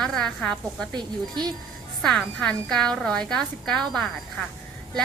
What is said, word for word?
ราคาปกติอยู่ที่ สามพันเก้าร้อยเก้าสิบเก้า บาทค่ะ